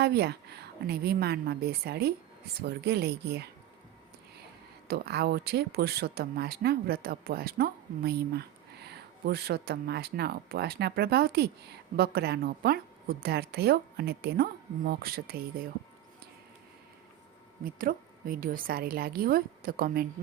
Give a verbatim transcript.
આવ્યા અને વિમાનમાં બેસાડી સ્વર્ગે લઈ ગયા. તો આવો છે પુરુષોત્તમ માસના વ્રત ઉપવાસનો મહિમા. પુરુષોત્તમ માસના ઉપવાસના પ્રભાવથી બકરાનો પણ ઉદ્ધાર થયો અને તેનો મોક્ષ થઈ ગયો. મિત્રો, વિડીયો સારી લાગી હોય તો કોમેન્ટ